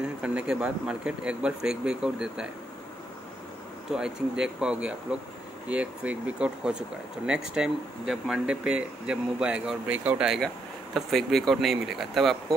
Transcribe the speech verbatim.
करने के बाद मार्केट एक बार फेक ब्रेकआउट देता है, तो आई थिंक देख पाओगे आप लोग ये एक फेक ब्रेकआउट हो चुका है। तो नेक्स्ट टाइम जब मंडे पे जब मूव आएगा और ब्रेकआउट आएगा तब फेक ब्रेकआउट नहीं मिलेगा, तब आपको